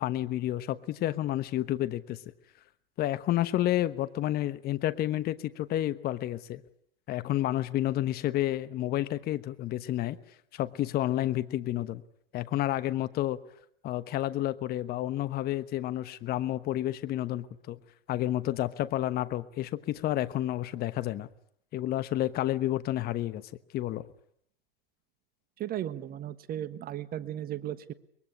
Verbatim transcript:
Funny video সবকিছু এখন মানুষ ইউটিউবে দেখতেছে। তো এখন আসলে বর্তমানে এন্টারটেইনমেন্টের চিত্রটাই পাল্টে গেছে। এখন মানুষ বিনোদন হিসেবে মোবাইলটাকেই ধ- বেছে নেয়, সবকিছু অনলাইন ভিত্তিক বিনোদন। এখন আর আগের মতো আহ, খেলাধুলা করে বা অন্যভাবে যে মানুষ গ্রাম্য পরিবেশে বিনোদন করতো, আগের মতো যাত্রাপালা নাটক এসব কিছু আর এখন অবশ্য দেখা যায় না। এগুলো আসলে কালের বিবর্তনে হারিয়ে গেছে, কি বলো? সেটাই বন্ধু, মানে হচ্ছে আগেকার দিনে যেগুলো ছিল